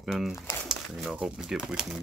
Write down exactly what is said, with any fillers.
Been, you know, hoping to get what we can